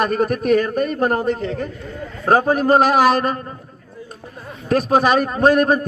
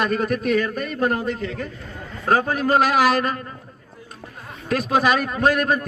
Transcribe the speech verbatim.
लागेको थियो त्यो हेर्दै बनाउँदै थिएँ के र पनि मलाई आएन। त्यस पछाडि मैले पनि